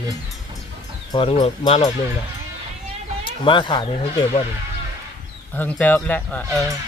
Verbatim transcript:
พอตำรวจมารอบนึงแล้วมาถ่ายนี่ทั้งเจอบ่ดิเพิ่งเจอแล้วว่าเออ